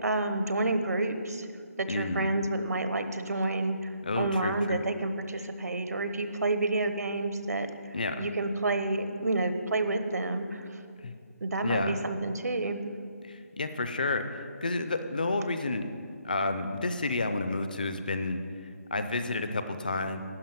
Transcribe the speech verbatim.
Um, joining groups that your Mm. friends would might like to join Oh, true, online that true. they can participate, or if you play video games that Yeah. you can play, you know, play with them. That might be Yeah. something too. Yeah, for sure. 'Cause the the whole reason, um this city I wanna move to has been I visited a couple time